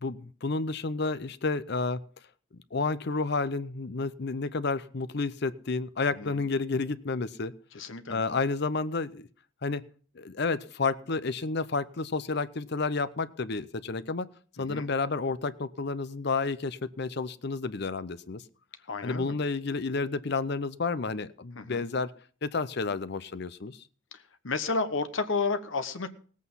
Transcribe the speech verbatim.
Bu bunun dışında, işte, eee, o anki ruh hâlin, na ne ne kadar mutlu hissettiğin, Hı hı. ayaklarının geri geri gitmemesi, Kesinlikle. eee, aynı zamanda, hani, eee, evet, farklı eşinle farklı sosyal aktiviteler yapmak da bir seçenek ama Hı sanırım hı. beraber ortak noktalarınızı daha iyi keşfetmeye çalıştığınız da bir dönemdesiniz. Hani, Aynen öyle. bununla ilgili ileride planlarınız var mı? Hani, Hı hı. benzer ne tarz şeylerden hoşlanıyorsunuz? Mesela ortak olarak aslında